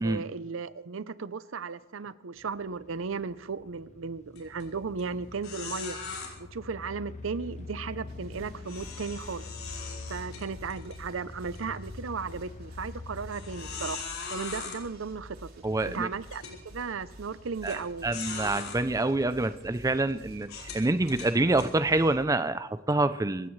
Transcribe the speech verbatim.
إمم. ال إن أنت تبُص على السمك والشُعب المرجانية من فوق من من من عندهم يعني تنزل مَيّة وتشوف العالم التاني، دي حاجة بتنقلك في mood تاني خالص. فكانت عج عجب عملتها قبل كده وعجبتني، فعايزة أكررها تاني الصراحة، فمن ده ده من ضمن خططي. هو أنت ن عملت قبل كده snorkeling أو أ أنا عاجباني أوي قبل ما تسألي فعلًا إن إن أنتِ بتقدّمي لي أفكار حلوة إن أنا أحطها في ال